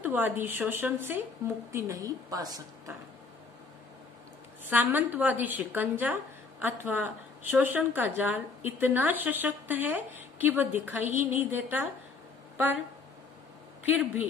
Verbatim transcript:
सामंतवादी शोषण से मुक्ति नहीं पा सकता। सामंतवादी शिकंजा अथवा शोषण का जाल इतना सशक्त है कि वह दिखाई ही नहीं देता, पर फिर भी